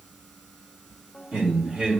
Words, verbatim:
In him